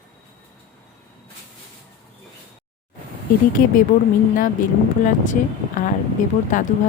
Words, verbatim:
এদিকে বেবর মিন্না বেলুন ফোলাচ্ছে আর বেবর দাদু